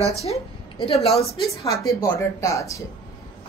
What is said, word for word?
আছে, এটা blouse piece, হাতে বর্ডারটা আছে।